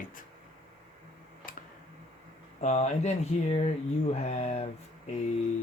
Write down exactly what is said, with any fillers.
Uh, and then here you have a